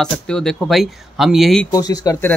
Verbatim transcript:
सकते हो। देखो भाई हम यही कोशिश करते रहते